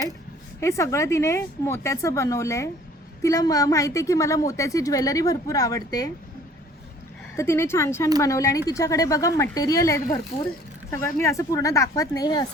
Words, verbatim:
हे सगळं तिने मोत्याचं बनवलंय. तिला माहिती आहे की मला मोत्याची ज्वेलरी भरपूर आवडते, तर तिने छान छान बनवलं. आणि तिच्याकडे बघा मटेरियल आहेत भरपूर. सगळं मी असं पूर्ण दाखवत नाही, हे असं